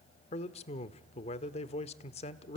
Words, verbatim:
Her lips moved, but whether they voiced consent or